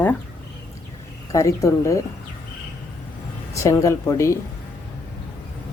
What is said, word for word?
கறித்துண்டு, செங்கல் பொடி,